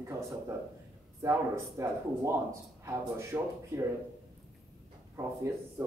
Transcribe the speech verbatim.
because of the sellers that who want have a short period profit. So